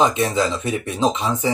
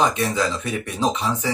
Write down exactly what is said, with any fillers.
現在のフィリピンの感染